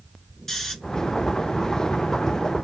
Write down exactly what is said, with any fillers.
(no speech)